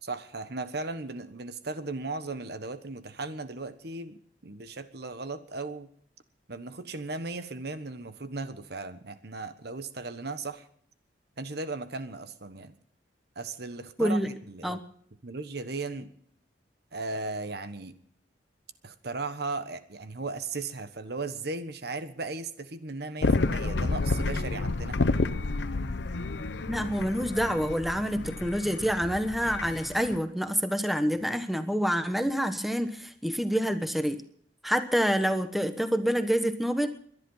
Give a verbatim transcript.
صح، احنا فعلا بن- بنستخدم معظم الادوات المتاحه لنا دلوقتي بشكل غلط، او ما بناخدش منها مية في المية من اللي المفروض ناخده. فعلا احنا لو استغلناها صح كانش ده يبقى مكاننا اصلا يعني. اصل اللي اخترع كل ال- اه التكنولوجيا دي آه يعني اخترعها، يعني هو اسسها، فاللي هو ازاي مش عارف بقى يستفيد منها مية في المية؟ ده نقص بشري عندنا. لا، هو ملوش دعوة. هو اللي عمل التكنولوجيا دي عملها على أيوة نقص بشر عندنا احنا، هو عملها عشان يفيد بيها البشرية. حتى لو ت- تاخد بالك جايزة نوبل،